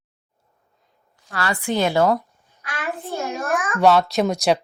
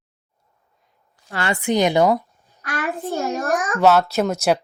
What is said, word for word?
ఆసియలో వాక్యము చెప్పు.